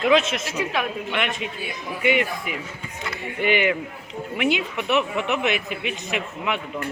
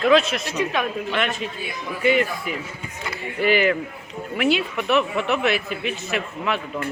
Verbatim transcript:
Коротше, що? Значить, кей еф сі. Е, мені подобається більше в Макдональдсі.